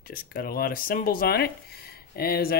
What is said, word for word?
Just got a lot of symbols on it. As I